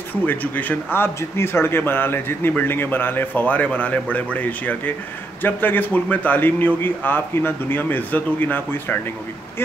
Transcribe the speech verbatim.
Through education. आप जितनी सड़कें बना लें, जितनी बिल्डिंगें बना लें, फवारे बना लें बड़े बड़े एशिया के, जब तक इस मुल्क में तालीम नहीं होगी, आपकी ना दुनिया में इज्जत होगी, ना कोई स्टैंडिंग होगी।